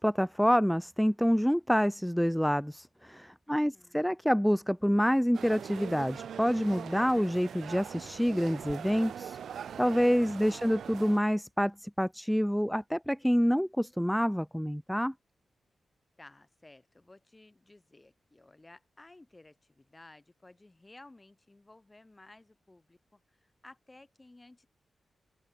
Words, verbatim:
plataformas tentam juntar esses dois lados. Mas será que a busca por mais interatividade pode mudar o jeito de assistir grandes eventos? Talvez deixando tudo mais participativo, até para quem não costumava comentar? Tá, certo. Eu vou te dizer aqui, olha, a interatividade pode realmente envolver mais o público, até quem antes